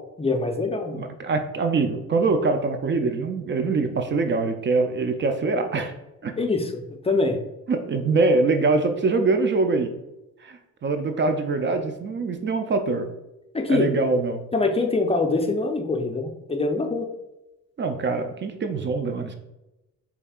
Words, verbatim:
E é mais legal. A- Amigo, quando o cara tá na corrida, ele não, ele não liga pra ser legal, ele quer, ele quer acelerar. Isso, também. Né? Legal só pra você jogando o jogo aí. Falando do carro de verdade, isso não, isso não é um fator. É que, É legal, não. não, mas quem tem um carro desse, ele não anda em corrida, né? Ele anda na rua. Não, cara, quem que tem uns Honda, mano?